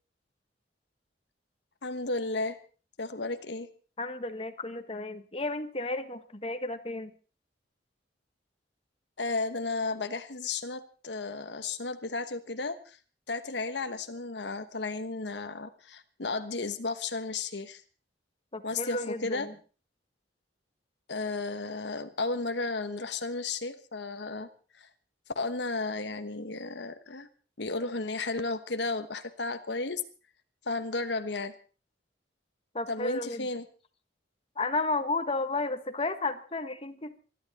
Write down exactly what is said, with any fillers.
الحمد لله. انت اخبارك ايه؟ الحمد لله كله تمام. ايه يا بنتي مالك مختفية كده فين؟ آه ده انا بجهز الشنط آه الشنط بتاعتي وكده، بتاعت العيلة، علشان آه طالعين آه نقضي اسبوع في شرم الشيخ، طب حلو مصيف جدا. وكده. آه اول مرة نروح شرم الشيخ، ف فقلنا يعني آه بيقولوا ان هي حلوة وكده، والبحر بتاعها كويس، فهنجرب يعني. طب طب حلو وانتي جدا. فين؟ انا موجودة والله، بس كويس على فكرة انك انتي